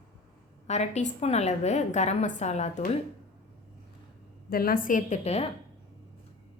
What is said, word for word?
அரை டீஸ்பூன் அளவு கரம் மசாலா தூள் இதெல்லாம் சேர்த்துட்டு